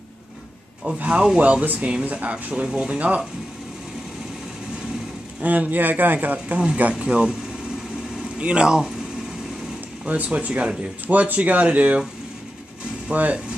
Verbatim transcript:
of how well this game is actually holding up. And yeah, guy got guy got killed. You know, that's what you gotta do. It's what you gotta do. But